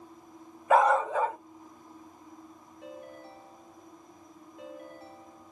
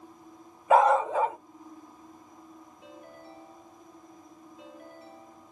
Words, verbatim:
(no speech)